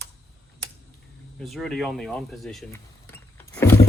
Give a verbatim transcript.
It's already on the on position.